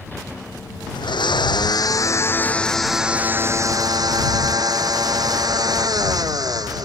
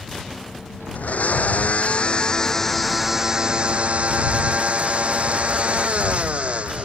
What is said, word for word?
(no speech)